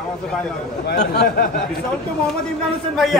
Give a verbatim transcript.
मोहम्मद इमरान हुसैन भैया।